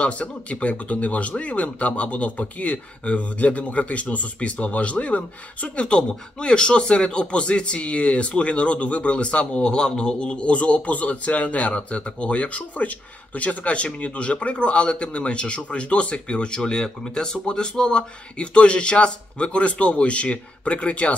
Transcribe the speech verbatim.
ну, типу, як би то неважливим, там, або навпаки, для демократичного суспільства важливим. Суть не в тому. Ну, якщо серед опозиції Слуги народу вибрали самого главного опозиціонера, це такого як Шуфрич, то, чесно кажучи, мені дуже прикро, але тим не менше, Шуфрич до сих пір очолює Комітет свободи слова і в той же час, використовуючи прикриття